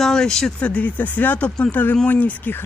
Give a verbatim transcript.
Що це, дивіться, Свято-Пантелеймонівський храм.